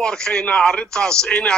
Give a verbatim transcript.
warkaynaa arrintaas in